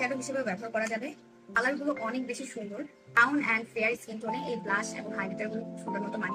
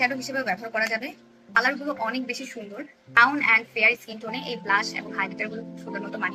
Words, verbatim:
Shadow হিসেবে ব্যবহার করা যাবে। কালারগুলো অনেক বেশি সুন্দর, ব্রাউন অ্যান্ড ফেয়ার স্কিন টোনে এই ব্লাশ এবং হাইলাইটারগুলো সুন্দর মতো মানিয়ে